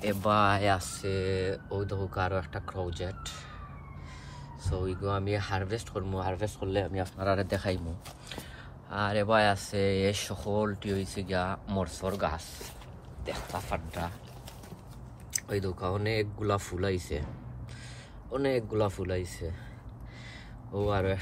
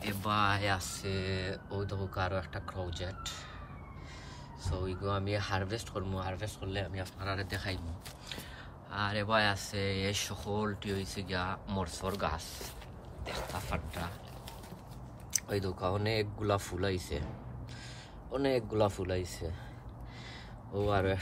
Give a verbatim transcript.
এবাই আছে ওই দেখো আরো একটা ক্রোজেট সো এগুলো আমি হারভেস্ট করবো হারভেস্ট করলে আমি আপনারা দেখাইমু আর এবাই আছে এই সকলটি হয়েছে গিয়া মরসর গাছ দেখতা ফাড্ডা ওই দেখো অনেকগুলা ফুল আইছে অনেকগুলা ফুল আইছে ও আর